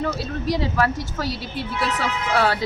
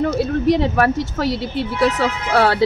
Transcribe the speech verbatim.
You know, it will be an advantage for U D P because of uh, the